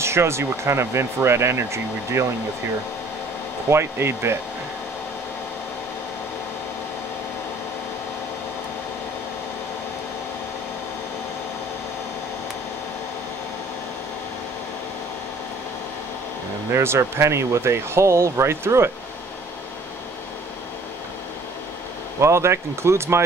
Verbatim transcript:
Shows you what kind of infrared energy we're dealing with here. Quite a bit. And there's our penny with a hole right through it. Well, that concludes my